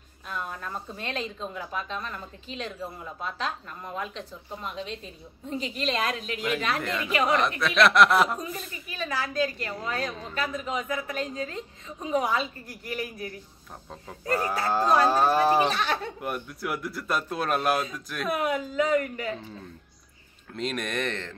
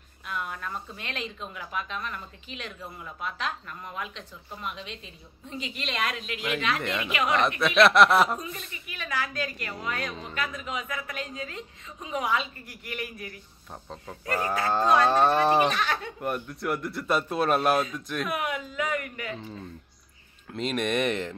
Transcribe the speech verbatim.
நமக்கு மேலே இருக்கவங்கள பார்க்காம நமக்கு கீழே இருக்கவங்கள பார்த்தா நம்ம வாழ்க்கை சொர்க்கமாகவே தெரியும். இங்க கீழே யாரும் இல்லடி, நான் தான் இருக்கேன். உங்களுக்கு கீழே நான் தான் இருக்கேன். உட்காந்துருக்க அவசரத்துலயும் சரி, உங்க வாழ்க்கைக்கு கீழேயும் சரி. வந்துச்சு வந்துச்சு தத்துவம் நல்லா வந்துச்சு. மீன்